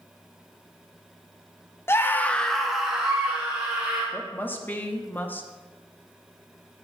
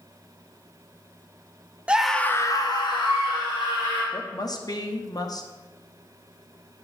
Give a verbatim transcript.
What must be, must.